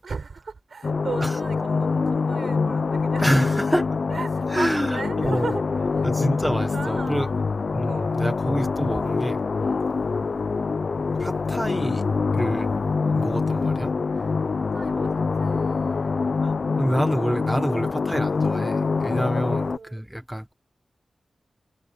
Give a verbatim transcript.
너 완전히 감동, 감동해버렸네 그냥. 어, 아, 진짜 맛있어. 그리고 음, 내가 거기서 또 먹은 게 팟타이를 먹었단 말이야. 근데 나는 원래 나는 원래 팟타이를 안 좋아해. 왜냐면 그 약간